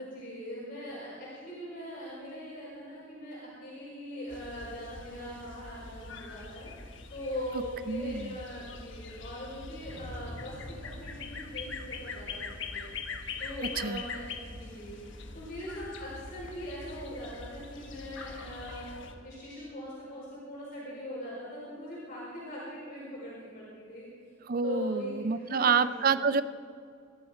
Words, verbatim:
जी, मैं एक्चुअली में मैं मेरा ये रहता था कि मैं अकेले ही अ, ज़्यादा मेरा वहाँ समय हो जाता है। तो ओके। मेरे अ, जी और मुझे अ, बस के समय मुझे प्लेस करना ज़्यादा पसंद है। तो अच्छा। अ, मैं जी, जी। तो मेरे साथ अक्सर ही ऐसा हो जाता था कि मैं अ, स्टेशन पहुँचते-पहुँचते थोड़ा-सा डिले हो जाता था, तो मुझे भागते-भागते ट्रेन पकड़नी पड़ती थी। तो ओह! मतलब ये हाँ आपका जी। तो जो